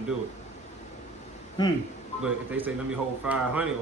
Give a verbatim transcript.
do it. Hmm. But if they say let me hold five hundred.